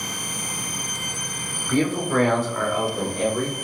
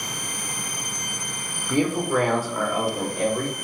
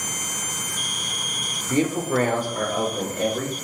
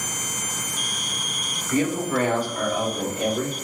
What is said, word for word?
Beautiful grounds are open every